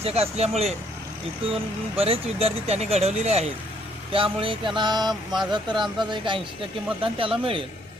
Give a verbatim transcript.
शिक्षक असल्यामुळे इथून बरेच विद्यार्थी त्यांनी घडवलेले आहेत, त्यामुळे त्यांना माझा तर अंदाज एक ऐंशी टक्के मतदान त्याला मिळेल.